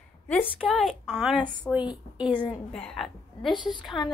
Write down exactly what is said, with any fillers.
This guy honestly isn't bad. This is kind of